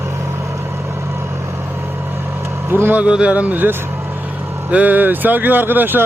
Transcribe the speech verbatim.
Duruma göre değerlendireceğiz. Ee, sevgili arkadaşlar.